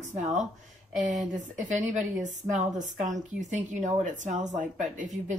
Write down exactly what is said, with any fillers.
smell. And if anybody has smelled a skunk, you think you know what it smells like, but if you've been